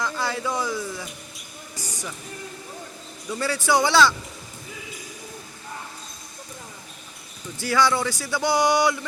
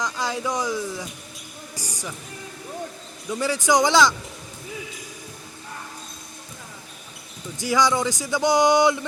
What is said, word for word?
Idol. Dumiretso, wala. To Jiharo, receive the ball.